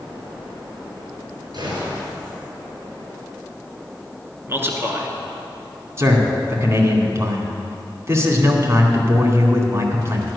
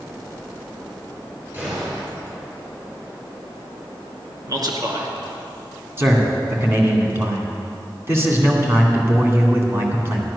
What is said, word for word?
Multiply. Sir, the Canadian replied, "This is no time to bore you with my complaint.